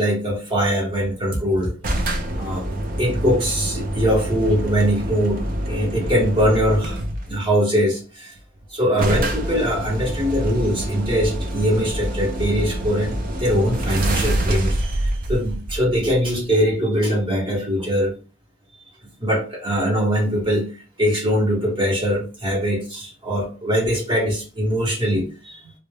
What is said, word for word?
like a fire when controlled. Uh, it cooks your food when ignored. It it can burn your h- houses. So uh, when people uh, understand the rules, interest, E M I structure, credit score, and their own financial claims, so, so they can use credit to build a better future. But uh, you know, when people takes loan due to pressure, habits, or when they spend is emotionally,